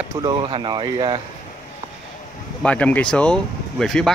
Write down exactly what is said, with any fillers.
thủ đô Hà Nội ba trăm cây số về phía bắc.